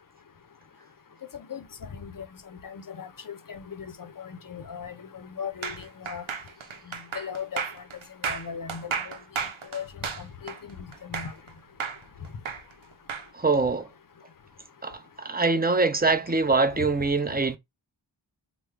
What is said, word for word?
That's a good sign then. Sometimes adaptations can be disappointing. Uh, I remember reading uh, Beloved a fantasy novel and the movie version completely missed the mark. Oh, I know exactly what you mean. It